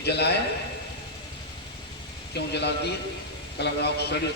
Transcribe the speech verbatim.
जलाए, क्यों जलाती है? कल हम लोग स्टडी